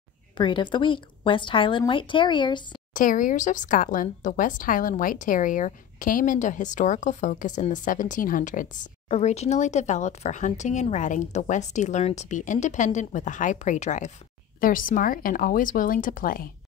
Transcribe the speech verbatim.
Breed of the week, West Highland White Terriers. Terriers of Scotland, the West Highland White Terrier came into historical focus in the seventeen hundreds. Originally developed for hunting and ratting, the Westie learned to be independent with a high prey drive. They're smart and always willing to play.